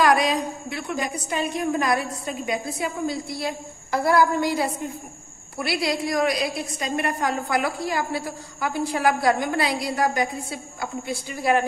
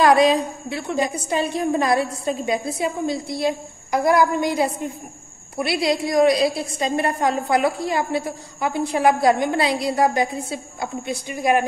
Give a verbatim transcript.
बना रहे हैं बिल्कुल बैक स्टाइल की हम बना रहे हैं जिस तरह की बेकरी से आपको मिलती है। अगर आपने मेरी रेसिपी पूरी देख ली और एक एक स्टेप मेरा फॉलो फॉलो किया आपने तो आप इंशाल्लाह आप घर में बनाएंगे तो आप बेकरी से अपनी पेस्ट्री वगैरह